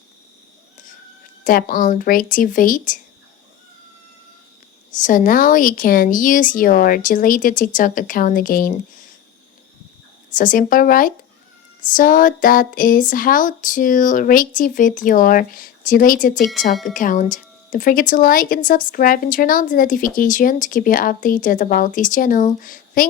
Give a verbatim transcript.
Tap on reactivate. So now you can use your deleted TikTok account again. So simple, right? So that is how to reactivate your deleted TikTok account. Don't forget to like and subscribe and turn on the notification to keep you updated about this channel. Thank